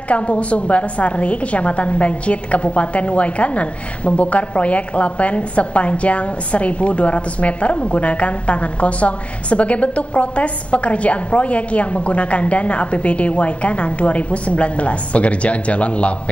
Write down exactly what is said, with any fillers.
Kampung Sumber Sari, Kecamatan Banjit, Kabupaten Waikanan, membongkar proyek lapen sepanjang seribu dua ratus meter menggunakan tangan kosong sebagai bentuk protes pekerjaan proyek yang menggunakan dana A P B D Waikanan dua ribu sembilan belas. Pekerjaan jalan lapen